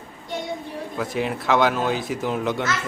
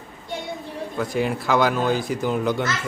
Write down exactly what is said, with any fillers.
પછી એને ખાવાનું હોય સીધું લગ્ન